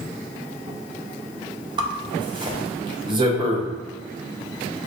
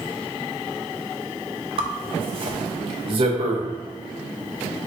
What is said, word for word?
Zipper